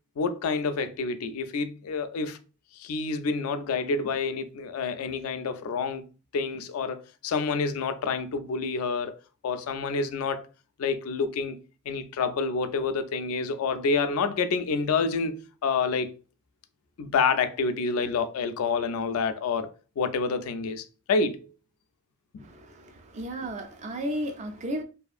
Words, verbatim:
what kind of activity, if he uh, if he's been not guided by any uh, any kind of wrong things, or someone is not trying to bully her, or someone is not like looking any trouble, whatever the thing is, or they are not getting indulged in uh, like bad activities like lo- alcohol and all that, or whatever the thing is, right? Yeah, I agree